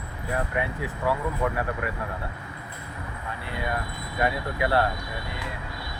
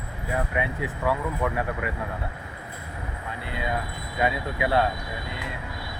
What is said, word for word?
त्या फ्रँचची strong room फोडण्याचा प्रयत्न झाला आणि ज्याने तो केला त्याने